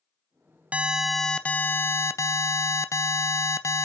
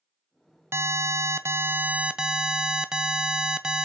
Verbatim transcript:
(no speech)